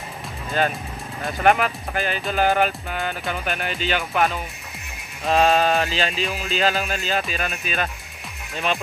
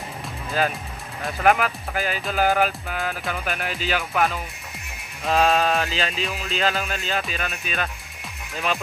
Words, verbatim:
Ayan. Uh, salamat sa kay Idol uh, Ralph na nagkaroon tayo ng idea kung paano uh, liha. Hindi yung liha lang na liha, tira ng tira. May mga